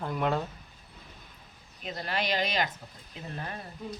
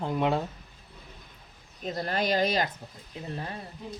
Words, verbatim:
ಹಂಗೆ ಮಾಡೋದು ಇದನ್ನು ಎಳೆ ಆಡಿಸ್ಬೇಕು ಇದನ್ನು